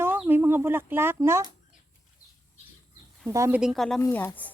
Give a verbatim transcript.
No, may mga bulaklak, no? Ang dami ding kalamyas.